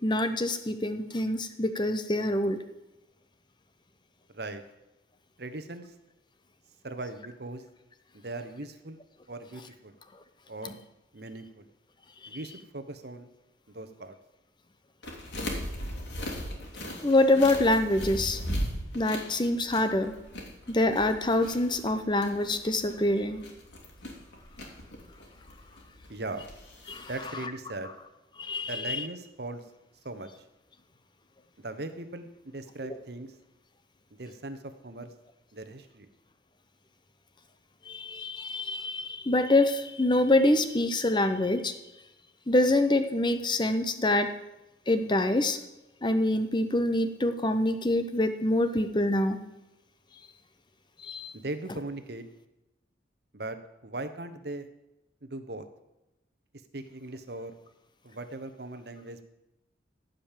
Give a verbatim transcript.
not just keeping things because they are old. Right. Traditions survive because they are useful or beautiful or meaningful. We should focus on those parts. What about languages? That seems harder. There are thousands of language disappearing. Yeah, that's really sad. A language holds so much. The way people describe things, their sense of humor, their history. But if nobody speaks a language, doesn't it make sense that it dies? I mean, people need to communicate with more people now. They do communicate, but why can't they do both? Speak English or whatever common language